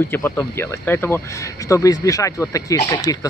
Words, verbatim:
будете потом делать. Поэтому, чтобы избежать вот таких каких-то